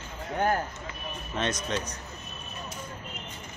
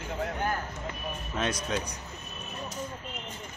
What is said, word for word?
Nice place.